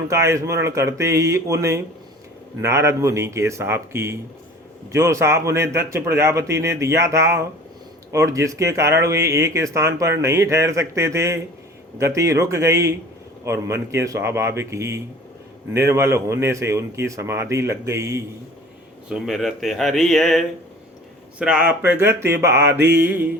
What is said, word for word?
का स्मरण करते ही उन्हें नारद मुनि के शाप की, जो शाप उन्हें दक्ष प्रजापति ने दिया था और जिसके कारण वे एक स्थान पर नहीं ठहर सकते थे, गति रुक गई और मन के स्वाभाविक ही निर्मल होने से उनकी समाधि लग गई। सुमिरत हरि है श्राप गति बाधी,